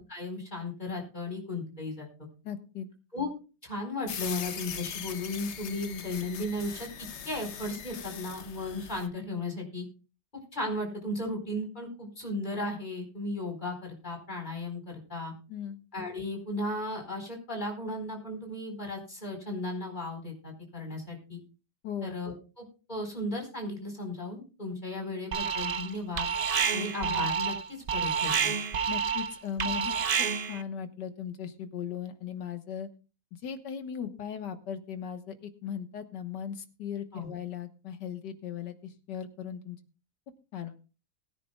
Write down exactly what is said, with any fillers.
कायम शांत राहतं आणि गुंतलंही जातं. नक्कीच. खूप छान वाटलं मला तुमच्याशी बोलून. तुम्ही दैनंदिन आयुष्यात इतके एफर्ट्स घेतात ना, मन शांत ठेवण्यासाठी. खूप छान वाटलं. तुमचं रुटीन पण खूप सुंदर आहे. तुम्ही योगा करता, प्राणायाम करता हं. आणि पुन्हा अशा कलागुणांना पण तुम्ही बऱ्याच छंदांना वाव देता ते करण्यासाठी. हो. तर अ, खूप अ, सुंदर सांगितलं समजावून. तुमच्या या वेळेबद्दल धन्यवाद आणि आभार. नक्कीच परत भेटू. नक्कीच. अ, मलाही खूप छान वाटलं तुमच्याशी बोलून आणि माझं जे काही मी उपाय वापरते, माझं एक म्हणतात ना, मन स्थिर हो. ठेवायला किंवा हेल्दी ठेवायला ते शेअर करून तुमचे खूप छान वाटलं.